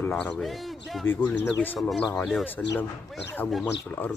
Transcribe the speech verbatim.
العربية وبيقول النبي صلى الله عليه وسلم ارحموا من في الأرض